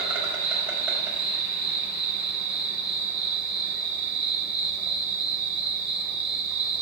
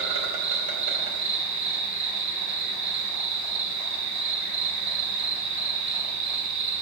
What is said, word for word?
(no speech)